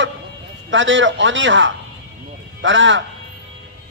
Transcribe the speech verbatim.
তাদের অনীহা, তারা